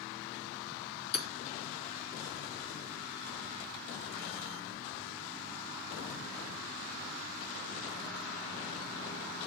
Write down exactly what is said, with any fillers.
(no speech)